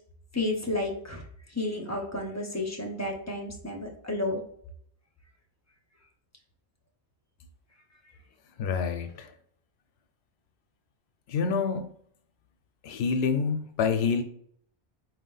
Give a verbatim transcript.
feels like healing our conversation that times never allow. Right. You know, healing by heal